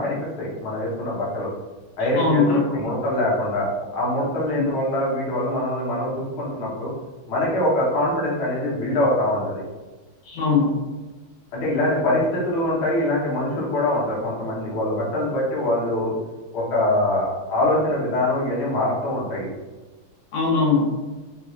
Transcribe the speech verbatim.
కనిపిస్తాయి మనం వేసుకున్న బట్టలు. ఐరన్ అవును. చేసినప్పుడు ముడతలు లేకుండా, ఆ ముడతలు దేని వల్ల వీటి వల్ల మనల్ని మనం చూసుకుంటున్నప్పుడు మనకే ఒక కాన్ఫిడెన్స్ అనేది బిల్డ్ అవుతా ఉంటది. అవును. అంటే ఇలాంటి పరిస్థితులు ఉంటాయి. ఇలాంటి మనుషులు కూడా ఉంటారు కొంతమంది. వాళ్ళ బట్టలు బట్టి వాళ్ళు ఒక ఆలోచన విధానం ఇయన్నీ మారుతూ ఉంటాయి. అవునవును.